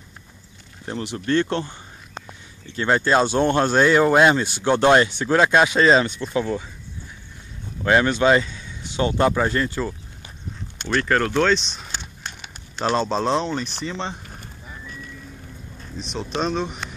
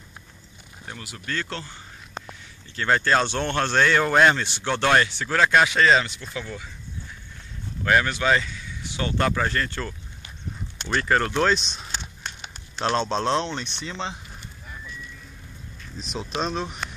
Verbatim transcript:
Temos o beacon. E quem vai ter as honras aí é o Hermes Godoy. Segura a caixa aí, Hermes, por favor. O Hermes vai soltar pra gente o, o Ícaro dois. Tá lá o balão lá em cima. E soltando.